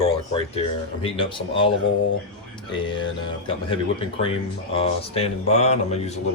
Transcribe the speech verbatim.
garlic right there. I'm heating up some olive oil, and uh, I've got my heavy whipping cream uh, standing by, and I'm gonna use a little